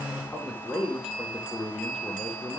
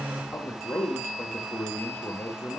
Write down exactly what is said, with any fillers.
Public roads from the Peruvians were most remote.